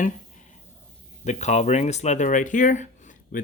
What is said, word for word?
The covering is leather right here with